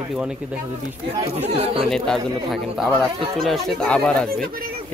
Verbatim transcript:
অনেকে দেখা যায় বিশ পিস পঁচিশ পিস করে নেয়, তার জন্য থাকেন। তো আবার আজকে চলে আসছে, তো আবার আসবে।